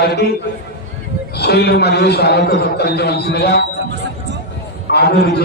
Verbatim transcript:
శైలు మరియు శాలకు సత్కరించవలసిందిగా ఆదూరు